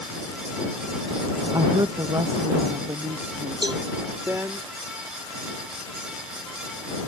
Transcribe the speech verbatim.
I heard the rustling beneath me. Then